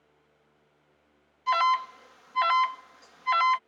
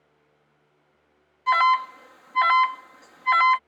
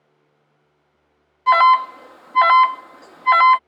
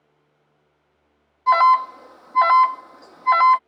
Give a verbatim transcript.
(no speech)